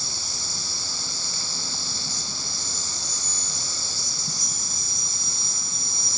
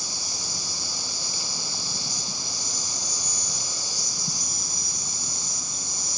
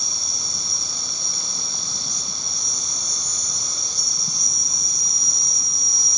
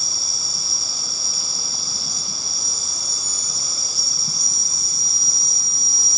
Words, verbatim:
(no speech)